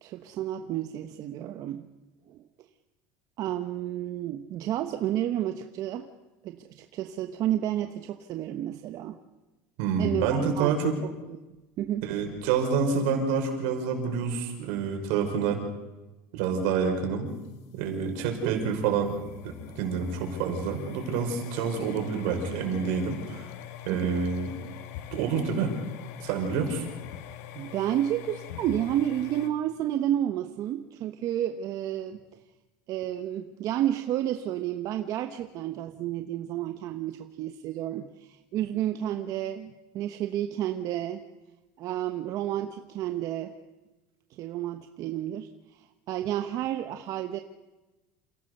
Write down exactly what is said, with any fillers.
Türk sanat müziği seviyorum. Um, caz öneririm açıkça, açıkçası. Tony Bennett'i çok severim mesela. Hmm, Amy ben de daha Winehouse'u çok çok... Hı hı. e, cazdansa ben daha çok biraz da blues e, tarafına biraz daha yakınım. E, Chet Baker falan dinlerim çok fazla. O da biraz caz olabilir belki, emin değilim. E, olur değil mi? Sen biliyor musun? Bence güzel. Yani ilgin varsa neden olmasın? Çünkü e, e, yani şöyle söyleyeyim, ben gerçekten caz dinlediğim zaman kendimi çok iyi hissediyorum. Üzgünken de, neşeliyken de, em, romantikken de, ki romantik değilimdir. E, yani her halde